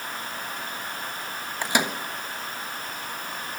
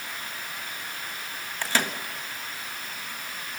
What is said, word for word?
(no speech)